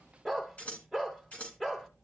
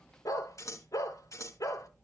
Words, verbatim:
(no speech)